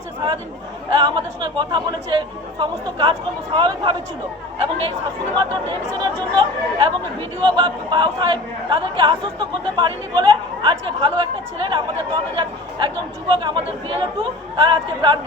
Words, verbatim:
সারাদিন আমাদের সঙ্গে কথা বলেছে, সমস্ত কাজকর্ম স্বাভাবিকভাবে ছিল এবং এই শুধুমাত্র টেনশনের জন্য এবং ভিডিও বা পাও সাহেব তাদেরকে আশ্বস্ত করতে পারিনি বলে আজকে ভালো একটা ছেলের আমাদের একজন যুবক আমাদের বিএলও টু তার আজকে প্রাণ